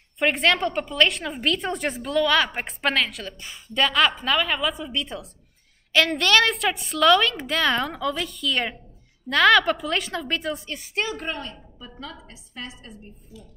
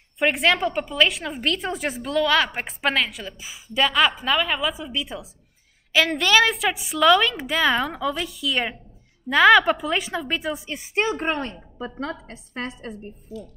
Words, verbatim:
For example, population of beetles just blow up exponentially. They're up. Now I have lots of beetles. And then it starts slowing down over here. Now population of beetles is still growing, but not as fast as before.